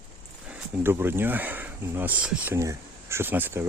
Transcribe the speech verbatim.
Доброго дня, у нас сьогодні шістнадцяте